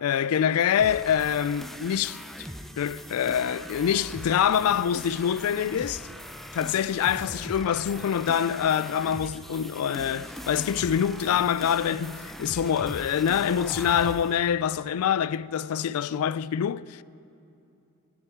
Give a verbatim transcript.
äh, generell ähm, nicht, äh, nicht Drama machen, wo es nicht notwendig ist. Tatsächlich einfach sich irgendwas suchen und dann äh, Drama muss und äh, weil es gibt schon genug Drama, gerade wenn es homo, äh, ne, emotional, hormonell, was auch immer, da gibt, das passiert da schon häufig genug.